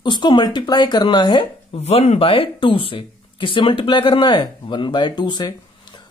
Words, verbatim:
उसको मल्टीप्लाई करना है वन बाय टू से। किससे मल्टीप्लाई करना है? वन बाय टू से।